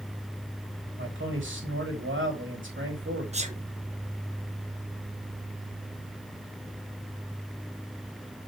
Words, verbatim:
My pony snorted wildly and sprang forward.